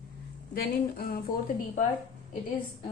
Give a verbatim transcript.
Then in uh, fourth D part, it is uh,